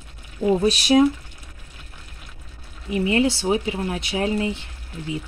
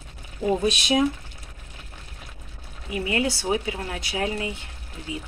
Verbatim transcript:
овощи имели свой первоначальный вид.